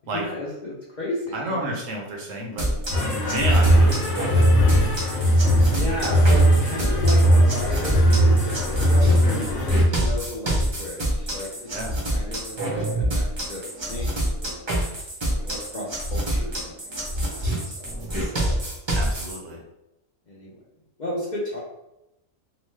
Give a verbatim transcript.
Like, Yeah, it's it's I crazy. don't understand what they're saying, but man. Yeah, so have you, like, tried well, first of all, you need to know the language, like, Yeah. Spanish is like an active thing, you know, across cultures and and stuff, so Absolutely. Anyway, well, it was good ta